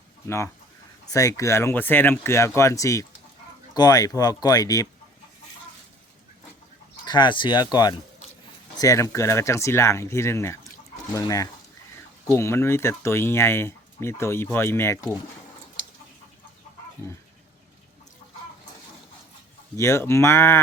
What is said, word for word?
เนาะใส่เกลือลงไปแช่น้ำเกลือก่อนสิก้อยเพราะว่าก้อยดิบฆ่าเชื้อก่อนแช่น้ำเกลือแล้วก็จังสิล้างอีกทีนึงเนี่ยเมืองนะกุ้งมันมีแต่ตัวใหญ่มีตัวอีพออีแม่กุ้งเยอะมาก